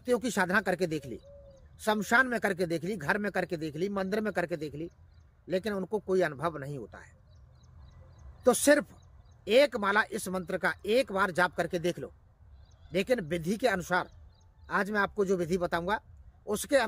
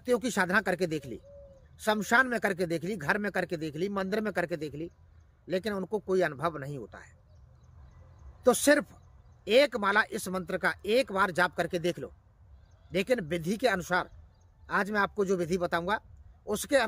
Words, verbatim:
शक्तियों की साधना करके देख ली, शमशान में करके देख ली, घर में करके देख ली, मंदिर में करके देख ली, लेकिन उनको कोई अनुभव नहीं होता है। तो सिर्फ एक माला इस मंत्र का एक बार जाप करके देख लो, लेकिन विधि के अनुसार। आज मैं आपको जो विधि बताऊंगा उसके